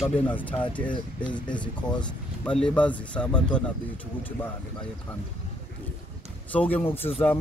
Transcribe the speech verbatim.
xa bengazithathi ezi course balibazisa abantwana bethu ukuthi bahambe baye phambili. So ke ngoku sizama